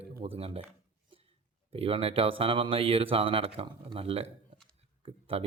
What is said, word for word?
ഒതുങ്ങണ്ടേ. അപ്പോൾ ഇവൺ ഏറ്റവും അവസാനം വന്ന ഈ ഒരു സാധനം അടക്കം നല്ല തടി